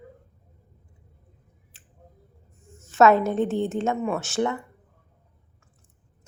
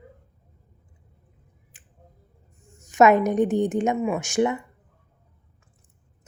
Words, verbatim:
finally দিয়ে দিলাম মশলা,